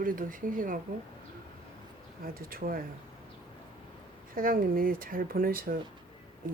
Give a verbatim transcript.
우리도 싱싱하고 아주 좋아요. 사장님이 잘 보내셔